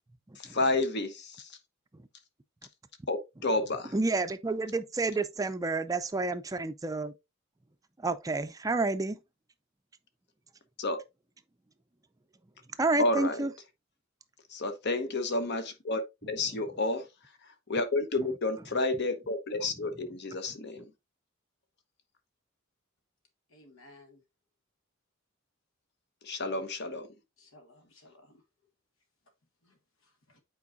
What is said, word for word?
fifth October. Yeah, because you did say December. That's why I'm trying to. Okay. All righty. So. All right. All thank right. you. So thank you so much. God bless you all. We are going to meet on Friday. God bless you in Jesus' name. Amen. Shalom, shalom. Shalom, shalom.